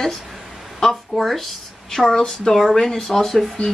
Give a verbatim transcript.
Of course, Charles Darwin is also featured.